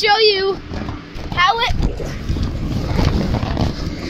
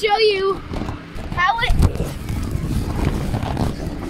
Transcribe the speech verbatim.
show you how it